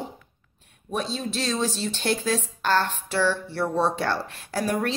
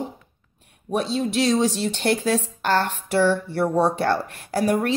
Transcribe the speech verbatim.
what you do is you take this after your workout. And the reason